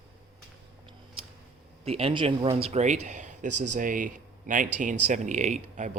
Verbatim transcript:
The engine runs great. This is a nineteen seventy-eight, I believe.